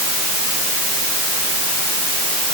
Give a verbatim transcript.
(no speech)